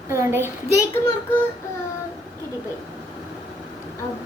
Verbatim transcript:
അതുകൊണ്ട് ജയിക്കുന്നവർക്ക് കിട്ടിപ്പോയി.